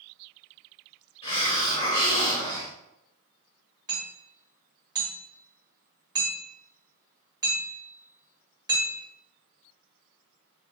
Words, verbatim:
(no speech)